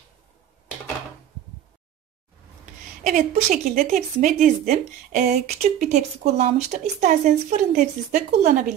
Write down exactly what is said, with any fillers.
Evet, bu şekilde tepsime dizdim. Ee, küçük bir tepsi kullanmıştım. İsterseniz fırın tepsisi de kullanabilirsiniz.